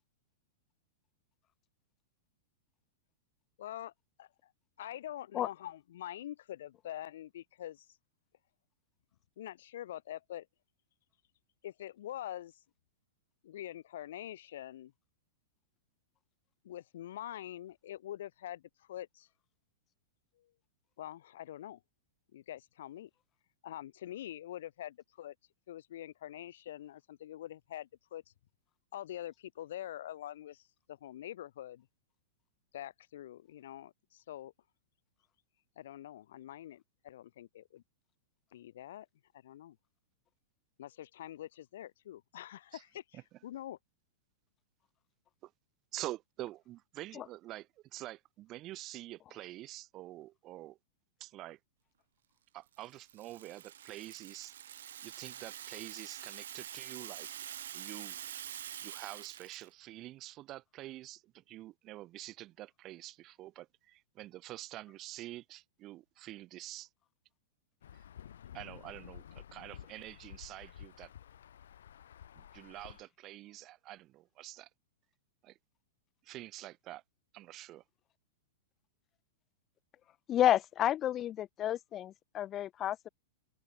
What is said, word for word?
Well, I don't Well, know how mine could have been because I'm not sure about that, but if it was reincarnation, with mine, it would have had to put, well, I don't know. You guys tell me. Um, to me, it would have had to put, if it was reincarnation or something, it would have had to put all the other people there along with the whole neighborhood back through, you know. So I don't know. On mine, it, I don't think it would be that. I don't know. Unless there's time glitches there too. Who knows? So the when like it's like when you see a place or or like out of nowhere that place is, you think that place is connected to you, like you you have special feelings for that place, but you never visited that place before. But when the first time you see it, you feel this, I know I don't know, a kind of energy inside you that you love that place, and I don't know what's that. Feelings like that. I'm not sure. Yes, I believe that those things are very possible.